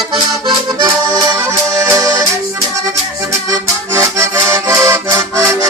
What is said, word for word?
(no speech)